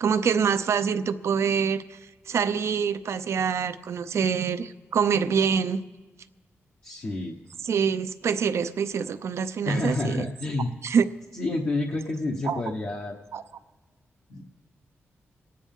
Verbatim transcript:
Como que es más fácil tu poder salir, pasear, conocer, comer bien. Sí. Sí, pues si eres juicioso con las finanzas, sí. Sí, entonces yo creo que sí se podría dar.